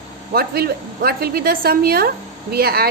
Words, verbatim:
What will what will be the sum here? We are adding